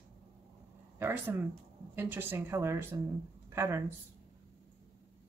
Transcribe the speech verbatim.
There are some interesting colors and patterns.